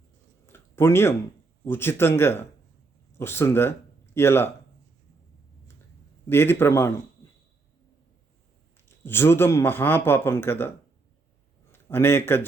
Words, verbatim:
పుణ్యం ఉచితంగా వస్తుందా? ఎలా? ఏది ప్రమాణం? జూదం మహాపాపం కదా. అనేక